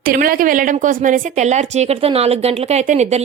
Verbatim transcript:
తిరుమలకి వెళ్ళడం కోసం అనేసి తెల్లారి చీకటితో నాలుగు గంటలకు అయితే నిద్ర